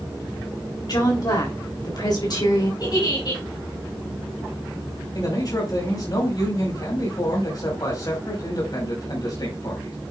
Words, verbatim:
John Black, the Presbyterian... In the nature of things, no union can be formed except by separate, independent, and distinct parties.